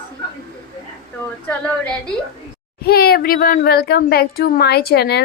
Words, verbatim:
তো চলো ready. Hey everyone, welcome back to my channel.